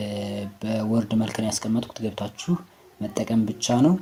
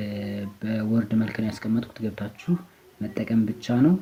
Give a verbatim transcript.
በወርድ መልክ ነው ያስቀመጥኩት ገብታችሁ መጠቀም ብቻ ነው።